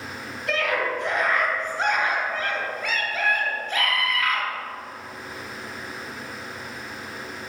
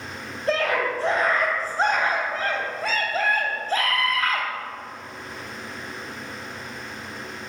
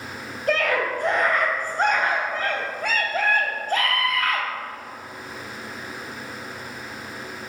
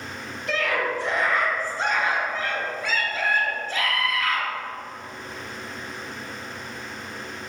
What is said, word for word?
(no speech)